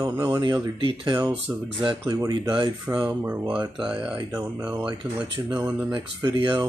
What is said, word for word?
don't know any other details of exactly what he died from or what. I, I don't know. I can let you know in the next video.